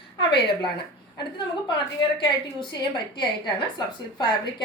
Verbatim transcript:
Available ആണ്. അടുത്ത് നമുക്ക് പാർട്ടി വെയർ ഒക്കെ ആയിട്ട് യൂസ് ചെയ്യാൻ പറ്റിയ ആയിട്ടാണ് സ്ലബ് സിൽക്ക് ഫാബ്രിക്